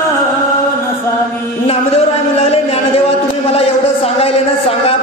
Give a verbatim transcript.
नामदेवराय म्हणाले, ज्ञानदेवा तुम्ही मला एवढं सांगायले ना, सांगा